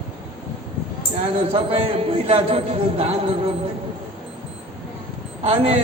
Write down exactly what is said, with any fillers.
त्यहाँ सबै पहिला छुट्टीको धानहरू रोप्दै अनि